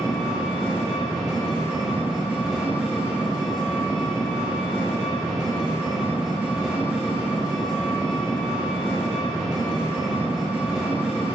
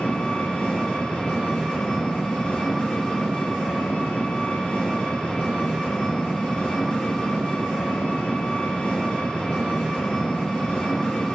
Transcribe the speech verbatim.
(no speech)